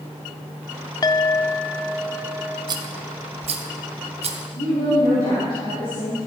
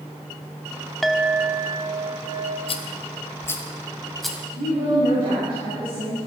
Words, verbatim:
We will no doubt have the same